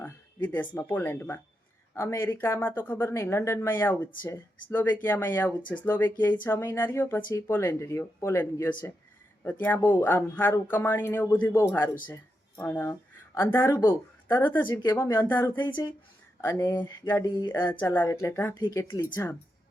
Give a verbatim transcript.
વિદેશમાં, પોલેન્ડમાં. અમેરિકામાં તો ખબર નહીં, લંડનમાં આવું જ છે, સ્લોવેકિયામાં આવું જ છે. સ્લોવેકિયા છ મહિના રહ્યો, પછી પોલેન્ડ રહ્યો, પોલેન્ડ ગયો છે. તો ત્યાં બહુ આમ સારું કમાણીને એવું બધું બહુ સારું છે, પણ અંધારું બહુ, તરત જ એમ કે મમ્મી અંધારું થઈ જાય અને ગાડી ચલાવે એટલે ટ્રાફિક એટલી જામ.